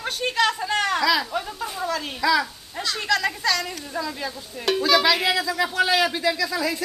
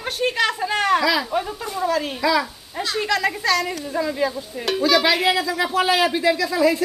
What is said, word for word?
শিকা আছে না ওই তো তোর বড় বাড়ি হ্যাঁ শিকা নাকি চাইনিজ জামা বিয়া করছে ওই যে বাইরে গেছে পলাইয়া বিদেশ গেছে